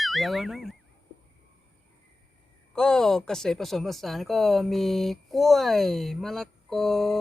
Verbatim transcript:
แล้วนะก็เกษตรผสมผสานก็มีกล้วยมะละกอ